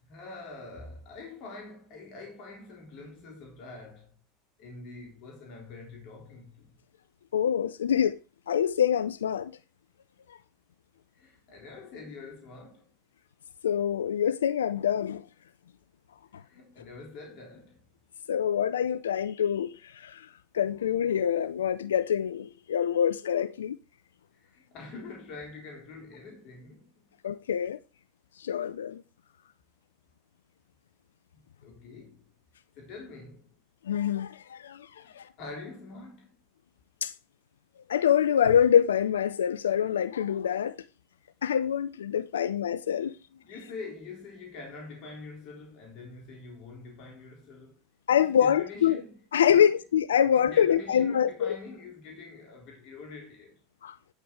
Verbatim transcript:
Uh, I find I, I find some glimpses of that in the person I'm currently talking to. Oh, so do you, are you saying I'm smart? I never said you're smart. So you're saying I'm dumb. I never said that. So what are you trying to conclude here? I'm not getting your words correctly. I'm not trying to conclude anything. Okay, sure then. Okay. So tell me, Mhm. are you smart? I told you I don't define myself, so I don't like to do that. I won't define myself. You say you say you cannot define yourself, and then you say you won't define yourself. I want to. Definition I will see. I want to define definition of myself. defining is getting a bit eroded here.